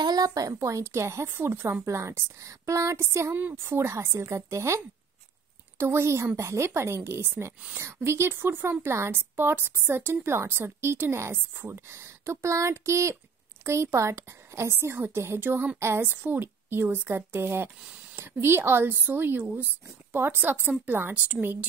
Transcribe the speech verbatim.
पहला पॉइंट क्या है, फूड फ्रॉम प्लांट्स, प्लांट से हम फूड हासिल करते हैं, तो वही हम पहले पढ़ेंगे इसमें। We get food from plants, parts certain plants are eaten as food. तो प्लांट के कई पार्ट ऐसे होते हैं जो हम एज फूड यूज करते हैं। We also use parts of some plants to make